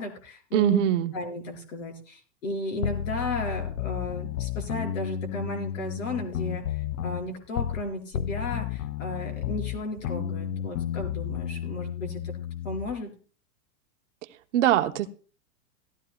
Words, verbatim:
Так, Мгм. так сказать. И иногда, э, спасает даже такая маленькая зона, где, а, никто, кроме тебя, а, ничего не трогает. Вот как думаешь, может быть, это как-то поможет? Да, ты